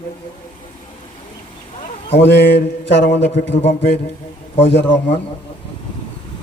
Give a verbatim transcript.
আমাদের চারামান্দা পেট্রোল পাম্পের ফয়জার রহমান,